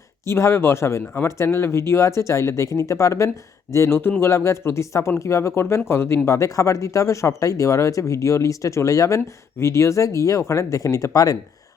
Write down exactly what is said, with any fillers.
কিভাবে বসাবেন আমার চ্যানেলে ভিডিও আছে, চাইলে দেখে নিতে পারবেন যে নতুন গোলাপ গাছ প্রতিস্থাপন কিভাবে করবেন, কতদিন বাদে খাবার দিতে হবে, সবটাই দেওয়া রয়েছে। ভিডিও লিস্টে চলে যাবেন, ভিডিওসে গিয়ে ওখানে দেখে নিতে পারেন।